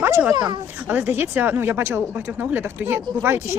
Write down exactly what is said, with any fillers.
бачила там, але здається, ну я бачила у багатьох на оглядах, то є бувають ще